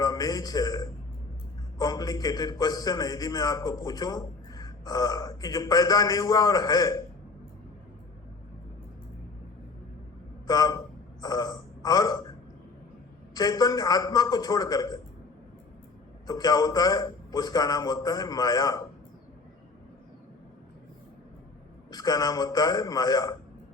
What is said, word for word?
Match है, complicated question है। यदि मैं आपको पूछूं कि जो पैदा नहीं हुआ और है, तो आप आ, और चैतन्य आत्मा को छोड़ करके तो क्या होता है? उसका नाम होता है माया। उसका नाम होता है माया।